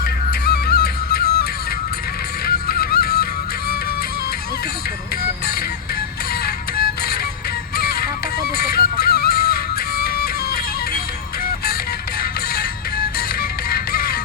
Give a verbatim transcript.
(no speech)